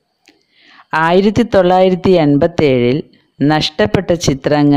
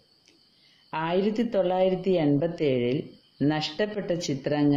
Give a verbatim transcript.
ആയിരത്തി തൊള്ളായിരത്തി എൺപത്തേഴിൽ നഷ്ടപ്പെട്ട ചിത്രങ്ങൾ